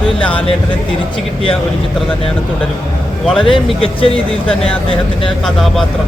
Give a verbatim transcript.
ലാലേട്ടനെ തിരിച്ചു കിട്ടിയ ഒരു ചിത്രം തന്നെയാണ് തുടരും. വളരെ മികച്ച രീതിയിൽ തന്നെ അദ്ദേഹത്തിൻ്റെ കഥാപാത്രം